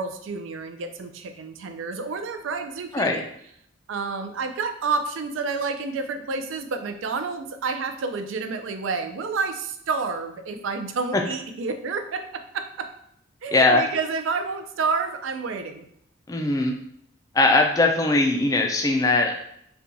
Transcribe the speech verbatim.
Carl's Junior and get some chicken tenders or their fried zucchini. Right. Um, I've got options that I like in different places, but McDonald's, I have to legitimately weigh. Will I starve if I don't eat here? Yeah. Because if I won't starve, I'm waiting. Mm-hmm. I, I've definitely, you know, seen that